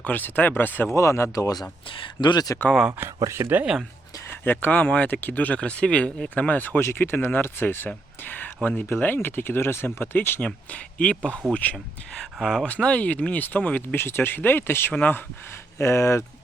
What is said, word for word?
Також цвітає Brassavola nodosa. Дуже цікава орхідея, яка має такі дуже красиві, як на мене, схожі квіти на нарциси. Вони біленькі, такі дуже симпатичні і пахучі. Основна її відмінність в тому від більшості орхідей, те, що вона е,